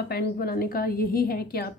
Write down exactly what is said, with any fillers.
pen बनाने का यही है कि आप